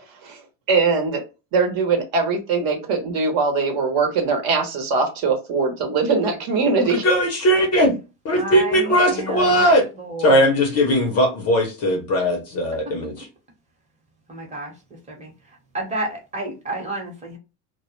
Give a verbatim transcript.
and they're doing everything they couldn't do while they were working their asses off to afford to live in that community. We're going streaking. We're thinking black and white. Sorry, I'm just giving vo voice to Brad's uh, image. Oh my gosh, disturbing. Uh, that I, I honestly